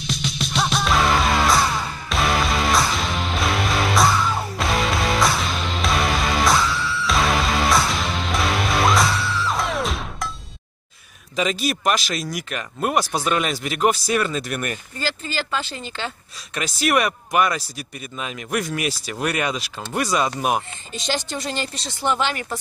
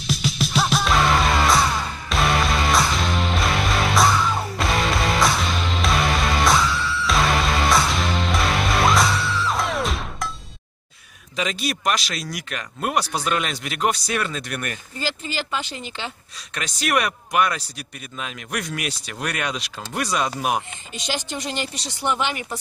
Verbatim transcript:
Дорогие Паша и Ника, мы вас поздравляем с берегов Северной Двины. Привет, привет, Паша и Ника. Красивая пара сидит перед нами. Вы вместе, вы рядышком, вы заодно. И счастье уже не опишешь словами.